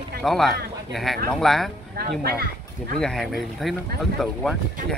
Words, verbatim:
đó là nhà hàng Nón Lá. Nhưng mà nhìn cái nhà hàng này mình thấy nó ấn tượng quá.